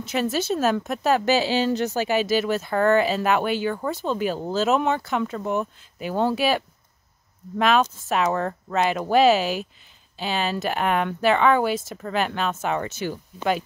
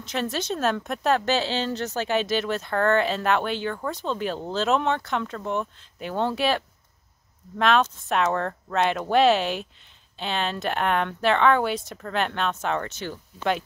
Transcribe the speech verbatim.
transition them, put that bit in just like I did with her, and that way your horse will be a little more comfortable. They won't get mouth sour right away. And um, there are ways to prevent mouth sour too, by